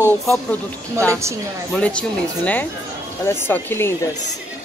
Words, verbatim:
Qual produto que tá? Boletinho, né? Boletinho mesmo, né? Olha só que lindas.